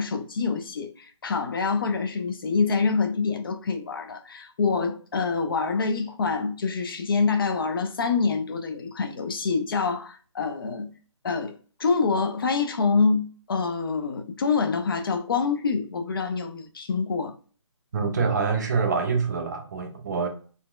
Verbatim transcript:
手机游戏，躺着呀，或者是你随意在任何地点都可以玩儿的。我呃玩儿的一款就是时间大概玩了三年多的有一款游戏叫呃呃中国翻译成呃中文的话叫光遇，我不知道你有没有听过。嗯，对，好像是网易出的吧？我我